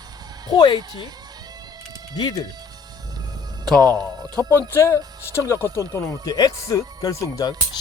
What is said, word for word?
포에이치 니들. 자, 첫 번째 시청자 컨텐츠 토너먼트 X 결승전